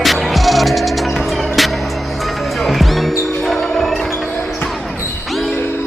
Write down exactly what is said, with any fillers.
(no speech)